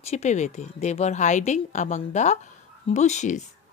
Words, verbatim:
छिपे हुए थे। They were hiding among the bushes.